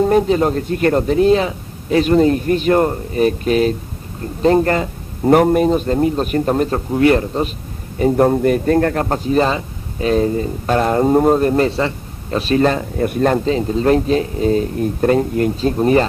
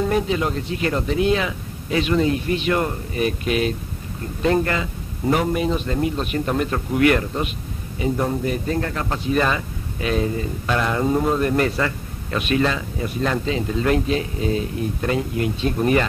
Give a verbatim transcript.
Realmente lo que exige Lotería es un edificio eh, que tenga no menos de mil doscientos metros cubiertos, en donde tenga capacidad eh, para un número de mesas oscila, oscilante entre el veinte eh, y, y veinticinco unidades.